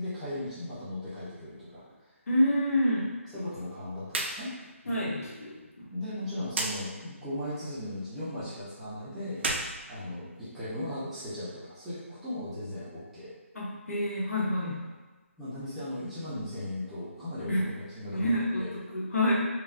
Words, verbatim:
で帰り道にまた乗って帰ってくるとか、うーん、そういうことが可能だったんですね。はい。でもちろんそのごまい綴りのうちよんまいしか使わないであのいっかいぶんは捨てちゃうとか、そういうことも全然 OK。 あ、へえ、はいはい。まあ、何せあのいちまんにせんえんとかなりお得な金額なのではい。